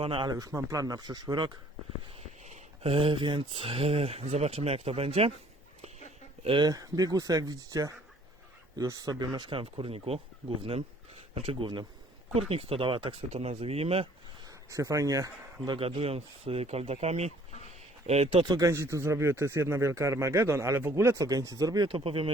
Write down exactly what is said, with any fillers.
Ale już mam plan na przyszły rok, yy, więc yy, zobaczymy jak to będzie. Yy, biegusy jak widzicie już sobie mieszkałem w kurniku głównym, znaczy głównym, kurnik stodoła, tak sobie to nazwijmy. Się fajnie dogadują z kaldakami. Yy, to co gęsi tu zrobiły to jest jedna wielka Armagedon, ale w ogóle co gęsi zrobiły to powiemy